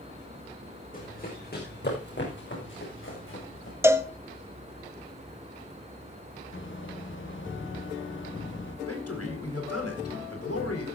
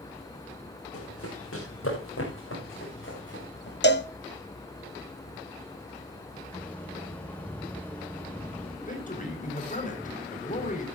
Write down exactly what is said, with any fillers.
Victory in the Senate.